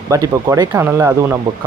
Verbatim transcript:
but இப்போ கொடைக்கானலில் அதுவும் நம்ம